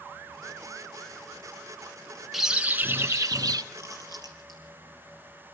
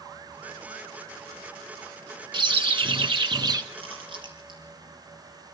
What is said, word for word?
(no speech)